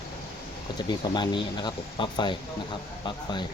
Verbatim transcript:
ก็จะมีประมาณนี้นะครับปลั๊กไฟนะครับปลั๊กไฟ